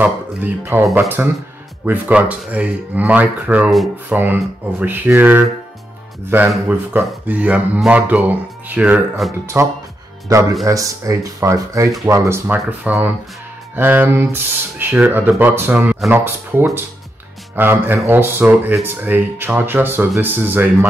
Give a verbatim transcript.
up the power button. We've got a microphone over here. Then we've got the uh, model here at the top, W S eight five eight wireless microphone. And here at the bottom, an aux port. Um, and also it's a charger. So this is a